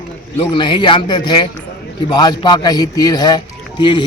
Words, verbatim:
लोग नहीं जानते थे कि भाजपा का ही तीर है, तीर ही